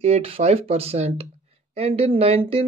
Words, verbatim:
eight five percent and in nineteen